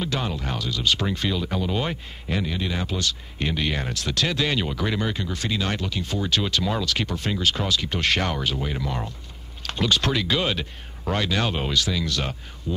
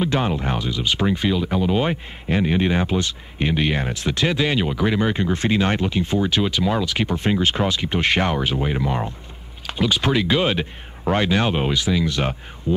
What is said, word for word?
McDonald houses of Springfield, Illinois, and Indianapolis, Indiana. It's the tenth annual Great American Graffiti Night. Looking forward to it tomorrow. Let's keep our fingers crossed, keep those showers away tomorrow. Looks pretty good right now, though, as things... Uh,